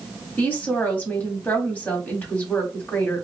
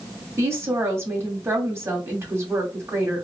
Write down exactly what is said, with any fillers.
These sorrows made him throw himself into his work with greater